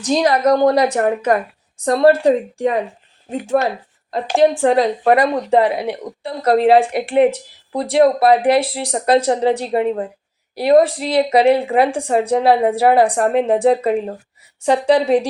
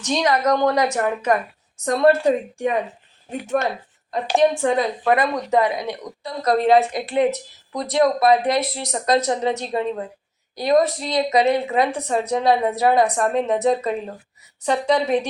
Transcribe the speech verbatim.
જીન આગમોના જાણકાર, સમર્થ વિદ્વાન વિદ્વાન અત્યંત સરળ, પરમ ઉદ્ધાર અને ઉત્તમ કવિરાજ એટલે જ પૂજ્ય ઉપાધ્યાય શ્રી શકલચંદ્રજી ગણીવર. એઓ શ્રીએ કરેલ ગ્રંથ સર્જનના નજરાણા સામે નજર કરી લો. સત્તર ભેદી